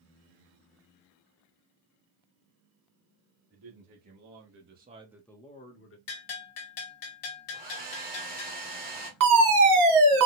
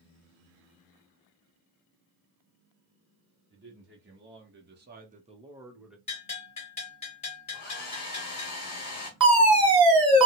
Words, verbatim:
It didn't take him long to decide that the Lord would